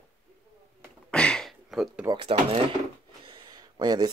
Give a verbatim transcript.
put the box down there. Well, yeah, this